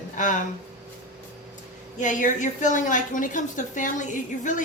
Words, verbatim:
Um, yeah, you're you're feeling like when it comes to family, you really